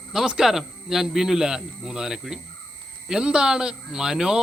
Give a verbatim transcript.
നമസ്കാരം, ഞാൻ ബിനുലാൽ മൂന്നാനക്കുഴി. എന്താണ് മനോ